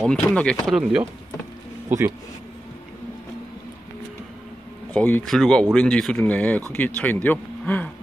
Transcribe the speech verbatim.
엄청나게 커졌는데요? 보세요. 거의 귤과 오렌지 수준의 크기 차이인데요.